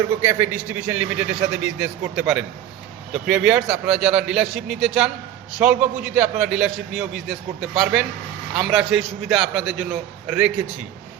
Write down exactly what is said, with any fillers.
Cafe distribution লিমিটেডের সাথে business করতে পারেন। তো প্রিয় ভিউয়ার্স, আপনারা যারা ডিলারশিপ নিতে চান, স্বল্প পুঁজিতে আপনারা ডিলারশিপ নিয়েও বিজনেস করতে পারবেন। আমরা সেই সুবিধা আপনাদের জন্য রেখেছি।